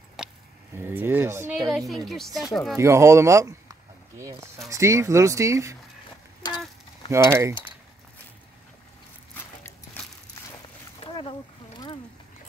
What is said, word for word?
There he is. Like Nate, I think you're stepping on You gonna hold him up? I guess. Steve? Little Steve? Nah. Alright. I gotta look for one.